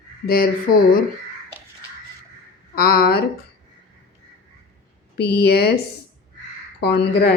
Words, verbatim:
Therefore, arc P S congruent